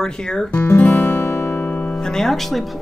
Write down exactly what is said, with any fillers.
here, and they actually